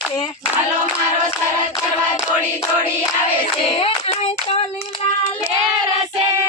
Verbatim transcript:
છે હાલો મારો શરદ કરવા દોડી દોડી આવે છે આય તો લીલા લેર છે